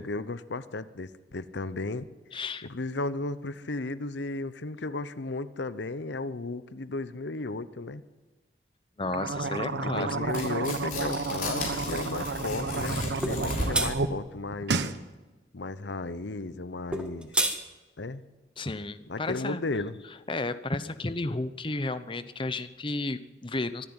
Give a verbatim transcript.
Eu gosto bastante desse, dele também. Inclusive é um dos meus preferidos. E um filme que eu gosto muito também é o Hulk de dois mil e oito, né? Nossa, isso aí é De clássico. dois mil e oito é que é o clássico, bem mais forte, né? Tem outro que é mais forte, mais, mais raiz, mais, né? Sim, Aquele parece, modelo. é, parece aquele Hulk realmente que a gente vê nos